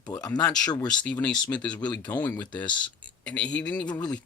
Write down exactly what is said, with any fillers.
But I'm not sure where Stephen A. Smith is really going with this. And he didn't even really